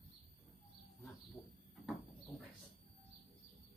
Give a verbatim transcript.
Nah, bu.